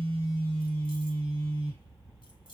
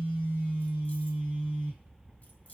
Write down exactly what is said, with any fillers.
(no speech)